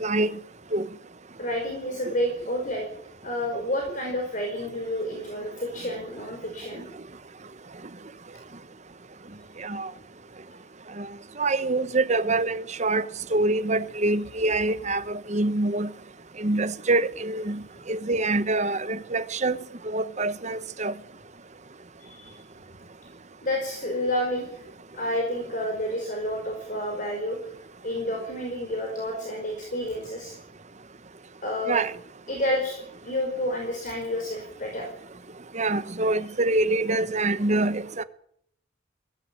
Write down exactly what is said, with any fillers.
Slide two. Writing is a great outlet. Uh, what kind of writing do you enjoy? Fiction, non-fiction? Yeah. Uh, so I used a double and short story, but lately I have uh, been more interested in essay and uh, reflections, more personal stuff. That's lovely. I think uh, there is a lot of uh, value in documenting your thoughts and experiences. Uh, Right. it helps you to understand yourself better. Yeah. So it's really does, and uh, it's